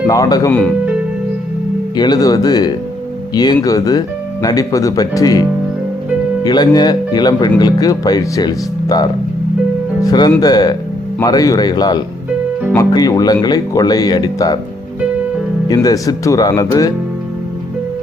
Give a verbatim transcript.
நாடகம் எழுதுவது, இயங்குவது, நடிப்பது பற்றி இளைஞர் இளம் பெண்களுக்கு பயிற்சி அளித்தார். சிறந்த மறையுரைகளால் மக்கள் உள்ளங்களை கொள்ளை அடித்தார். இந்த சிற்றூரானது